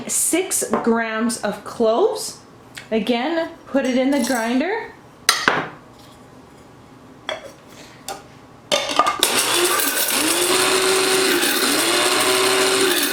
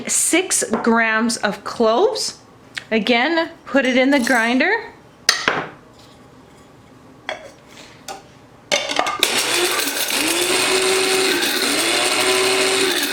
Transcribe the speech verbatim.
Six grams of cloves. Again, put it in the grinder.